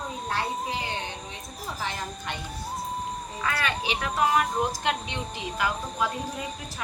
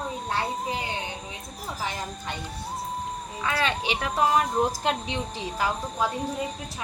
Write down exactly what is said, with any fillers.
ওই লাইফে রয়েছে তো তাই আমি খাই। আর এটা তো আমার রোজকার ডিউটি, তাও তো কদিন ধরে একটু